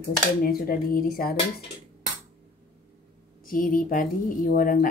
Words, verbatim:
Gosong yang sudah diiris halus. Ciri padi, i orang nak